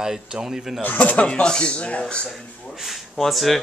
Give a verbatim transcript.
I don't even know. W seven four Wants to